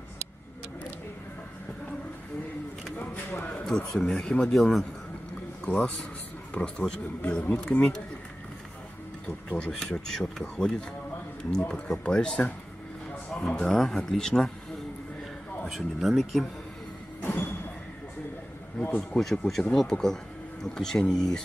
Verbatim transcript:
Тут все мягким отделано. Класс. Прострочка белыми нитками. Тут тоже все четко ходит. Не подкопаешься. Да, отлично. А еще динамики. Ну, тут куча-куча кнопок. Отключение есть.